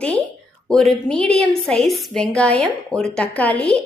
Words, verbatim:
ஒரு medium size வெங்காயம், ஒரு தக்காளி,